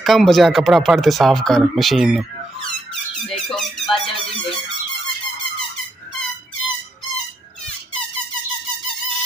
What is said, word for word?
कम बचा कपड़ा फड़ते साफ कर मशीन नु देखो बाजे बजे